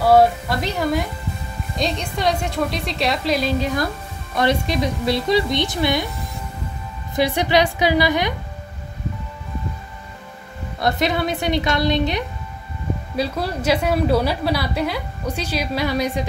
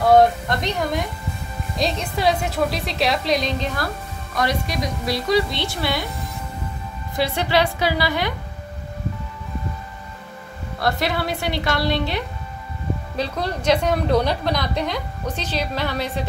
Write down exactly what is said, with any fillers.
और अभी हमें एक इस तरह से छोटी सी कैप ले लेंगे हम और इसके बिल्कुल बीच में फिर से प्रेस करना है और फिर हम इसे निकाल लेंगे। बिल्कुल जैसे हम डोनट बनाते हैं उसी शेप में हमें इसे